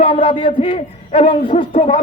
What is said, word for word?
আমরা দিয়েছি এবং সুষ্ঠুভাবে